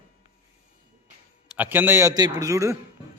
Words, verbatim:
ఆ కింద అయితే ఇప్పుడు చూడు